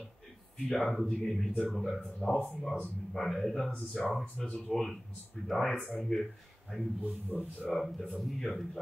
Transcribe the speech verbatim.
viele andere Dinge im Hintergrund einfach laufen. Also mit meinen Eltern ist es ja auch nichts mehr so toll. Ich bin da jetzt einge, eingebunden und äh, mit der Familie und den